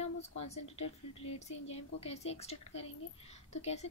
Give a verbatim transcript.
हम उस concentrated filtrate से एंजाइम को कैसे एक्सट्रैक्ट करेंगे, तो कैसे